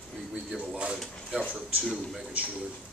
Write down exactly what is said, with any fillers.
we, we give a lot of effort to making sure that